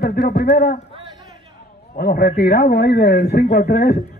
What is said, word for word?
El tiro primera. Bueno, retirado ahí del cinco al tres.